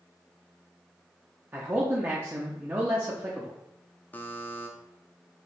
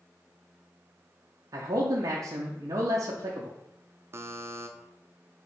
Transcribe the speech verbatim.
I hold the maxim no less applicable.